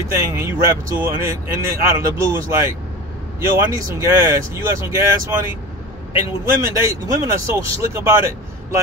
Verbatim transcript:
thing, and you rap it to her, and then, and then out of the blue, it's like, yo, I need some gas. You got some gas money? And with women, they women are so slick about it.